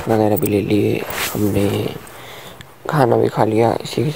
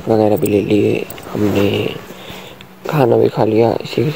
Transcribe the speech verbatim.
वगैरह भी ले लिए, हमने खाना भी खा लिया। इसी